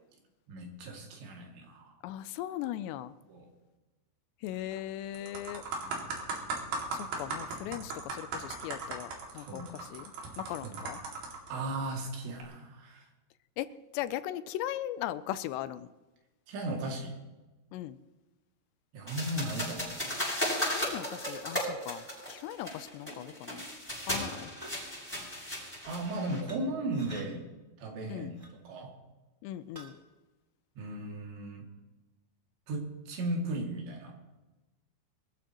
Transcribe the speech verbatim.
めっちゃ好きやねんな。あ、そうなんや。へえ。そっか、もうフレンチとかそれこそ好きやったら、なんかお菓子マカロンとか。ああ、好きやな。え、じゃあ逆に嫌いなお菓子はあるん？嫌いなお菓子、いうん。や、ほんまにないか嫌いなお菓子、あ、そうか。嫌いなお菓子ってなんかあるかな。あも。あ、まあでも、好んで食べへんとか、うんうん。うーん、プッチンプリンみたいな。